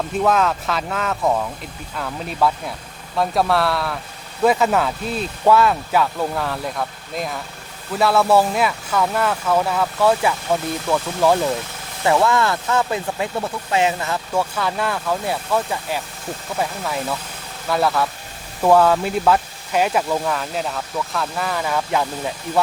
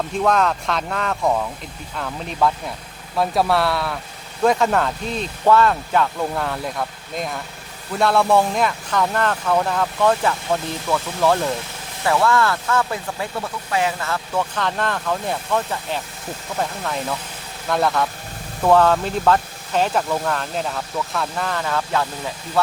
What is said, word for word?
ที่ว่าคานหน้าของ เอ็น พี อาร์ มินิบัสเนี่ยมันจะมาด้วยขนาดที่กว้างจากโรงงานเลยครับนี่ฮะเวลาเรามองเนี่ยคานหน้าเขานะครับก็จะพอดีตัวซุ้มล้อเลยแต่ว่าถ้าเป็นสเปครถบรรทุกแปลงนะครับตัวคานหน้าเขาเนี่ยก็จะแอบขุกเข้าไปข้างในเนาะนั่นแหละครับตัวมินิบัสแท้จากโรงงานเนี่ยนะครับตัวคานหน้านะครับอย่างหนึ่งแหละที่ว่า